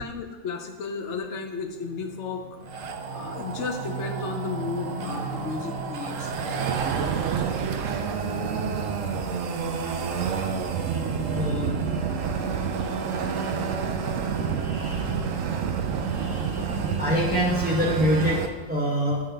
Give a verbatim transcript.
Time with classical, other time it's indie folk. Uh, it just depends on the mood uh, the music creates. I can see that music. Uh,